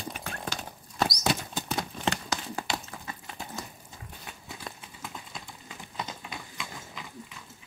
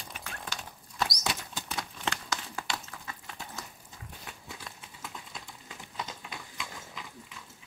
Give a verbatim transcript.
(no speech)